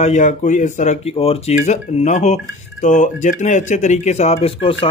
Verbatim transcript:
या कोई इस तरह की और चीज़ ना हो। तो जितने अच्छे तरीके से आप इसको